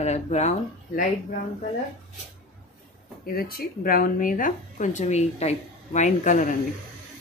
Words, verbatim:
Colour brown, light brown colour. ఇది వచ్చి brown మీద కొంచెం ఈ టైప్ వైన్ కలర్ అండి.